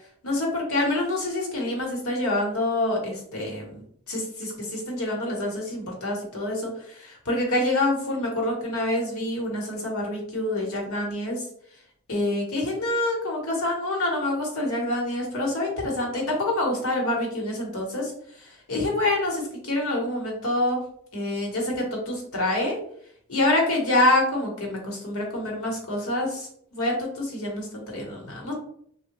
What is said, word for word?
No sé por qué, al menos no sé si es que en Lima se está llevando, este, si, si es que sí están llegando las salsas importadas y todo eso, porque acá llegan full, me acuerdo que una vez vi una salsa barbecue de Jack Daniels, eh, que dije, no, como que, o sea, uno, no me gusta el Jack Daniels, pero se ve interesante, y tampoco me gustaba el barbecue en ese entonces, y dije, bueno, si es que quiero en algún momento, eh, ya sé que Totus trae, y ahora que ya como que me acostumbré a comer más cosas, voy a Totus y ya no están trayendo nada, ¿no?